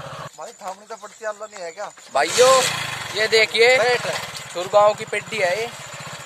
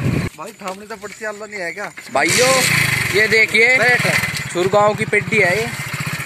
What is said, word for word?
भाई थामने तो पड़ती अल्लाह नहीं है क्या भाइयों। ये देखिए छुरगांव की पेड्डी है ये।